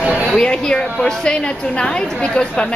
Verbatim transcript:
We are here at Porsena tonight because Pamela